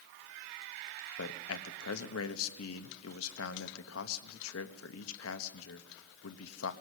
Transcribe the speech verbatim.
But at the present rate of speed, it was found that the cost of the trip for each passenger would be five